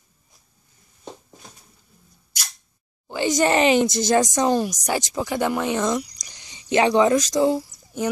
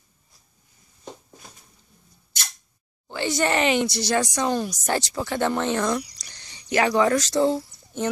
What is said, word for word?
Oi, gente, já são sete e pouca da manhã e agora eu estou